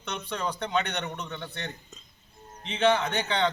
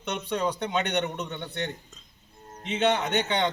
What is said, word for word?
ತಲುಪಿಸೋ ವ್ಯವಸ್ಥೆ ಮಾಡಿದ್ದಾರೆ ಹುಡುಗರೆಲ್ಲ ಸೇರಿ. ಈಗ ಅದೇ ಕ